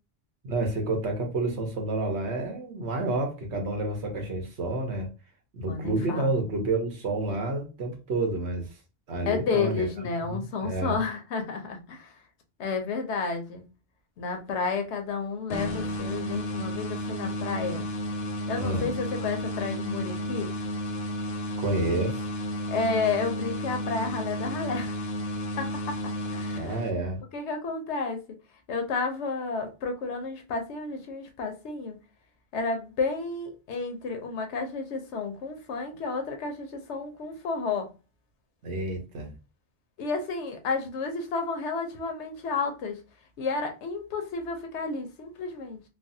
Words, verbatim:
Não, e sem contar que a poluição sonora lá é maior, porque cada um leva sua caixinha de som, né? No Pô, nem clube não, fala. no clube é um som lá o tempo todo, mas É ali não, ali é deles, cada né? Um um. som só. É, É verdade. Na praia, cada um leva o seu. Gente, uma vez eu fui na praia. Eu não sei se ah, você conhece a praia de Muriqui. conheço. É, eu vi que é a praia Ralé da Ralé. Ah, O é. que que acontece? Eu tava procurando um espacinho, onde tinha um espacinho. Era bem entre uma caixa de som com funk e a outra caixa de som com forró. Eita. E assim, as duas estavam relativamente altas. E era impossível ficar ali, simplesmente.